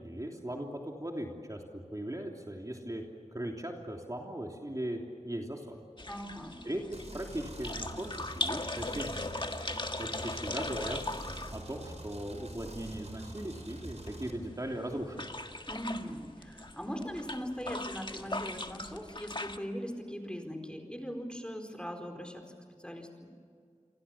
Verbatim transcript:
И слабый поток воды часто появляется, если крыльчатка сломалась или есть засор. Ага. В-третьих, практически на почте почти всегда говорят о том, что уплотнения износились или какие-то детали разрушились. А можно ли самостоятельно отремонтировать насос, если появились такие признаки? Или лучше сразу обращаться к специалисту?